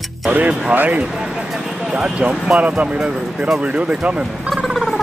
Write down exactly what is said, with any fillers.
अरे भाई क्या जंप मारा था मेरा, तेरा वीडियो देखा मैंने।